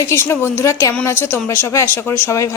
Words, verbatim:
কৃষ্ণ বন্ধুরা, কেমন আছো তোমরা সবাই? আশা করি সবাই